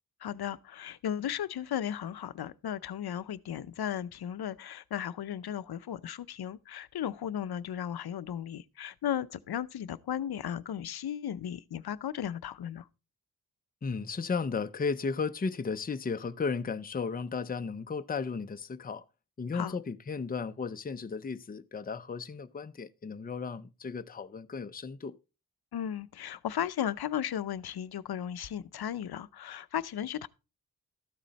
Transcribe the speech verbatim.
好的，有的社群氛围很好的，那成员会点赞、评论，那还会认真的回复我的书评，这种互动呢，就让我很有动力。那怎么让自己的观点啊更有吸引力，引发高质量的讨论呢？嗯，是这样的，可以结合具体的细节和个人感受，让大家能够带入你的思考。引用作好，品片段或者现实的例子，表达核心的观点，也能够让这个讨论更有深度。嗯，我发现啊，开放式的问题就更容易吸引参与了，发起文学讨